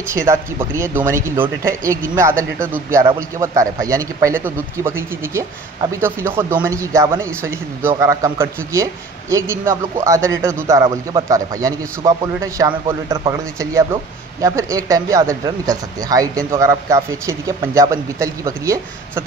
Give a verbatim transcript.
छः दांत की बकरी है, दो महीने की लोडेड है, एक दिन में आधा लीटर दूध भी आ रहा बोल के बता रहे भाई। यानी कि पहले तो दूध की बकरी थी, देखिए अभी तो फिलहाल को दो महीने की गावन है, इस वजह से दूध वगैरह कम कर चुकी है। एक दिन में आप लोग को आधा लीटर दूध आ रहा बोल के बता रहे भाई। यानी कि सुबह पौन लीटर, शाम में पौन लीटर पकड़ के चलिए आप लोग, या फिर एक टाइम भी आधा लीटर निकल सकते हैं। हाइट लेंथ वगैरह काफ़ी अच्छी है। देखिए पंजाबन बीतल की बकरी है,